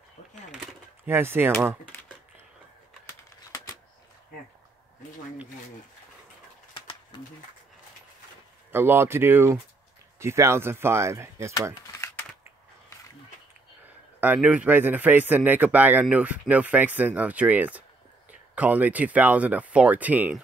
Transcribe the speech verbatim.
Look at him. Yeah, I see him, huh? Here, I'm going to get it. Mm-hmm. A Law to Do, two thousand five. Yes, one. Uh, news based in the face and Nickelback and no, no thanks in of trees. Calling it two thousand fourteen.